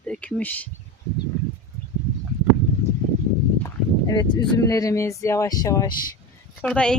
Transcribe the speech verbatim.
dökmüş. Evet, üzümlerimiz yavaş yavaş. Şurada